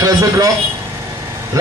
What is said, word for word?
Treasure drop.